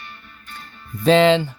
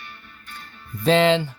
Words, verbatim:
Then